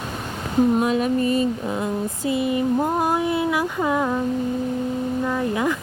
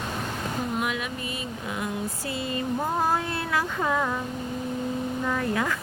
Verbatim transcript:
Malamig ang simoy ng hangin.